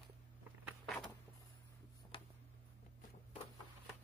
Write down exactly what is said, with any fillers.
(no speech)